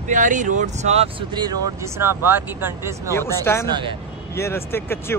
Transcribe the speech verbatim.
प्यारी रोड, साफ सुथरी रोड, जिस तरह बाहर की कंट्रीज में होता है। उस टाइम ये रास्ते कच्चे